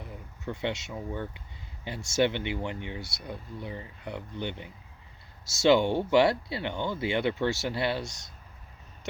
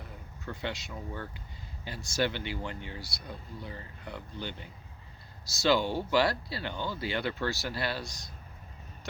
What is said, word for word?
professional work and seventy-one years of learn of living. So, but you know, the other person has